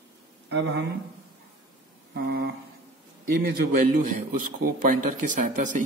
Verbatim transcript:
अब हम ए में जो वैल्यू है उसको पॉइंटर की सहायता से